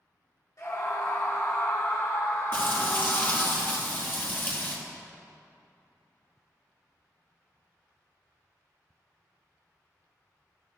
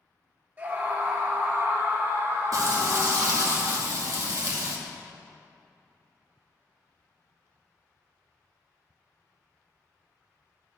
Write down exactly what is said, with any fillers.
(no speech)